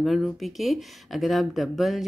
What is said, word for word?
one rupee के अगर आप डबल